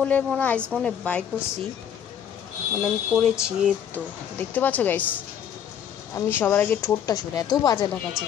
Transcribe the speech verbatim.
বলে মনে আইস মনে বাই করছি, মানে আমি করেছি। এর তো দেখতে পাচ্ছ গাইস, আমি সবার আগে ঠোঁটটা সরে এত বাজে দেখাচ্ছে।